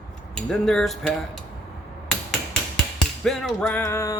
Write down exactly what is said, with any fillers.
And then there's Pat, who's been around.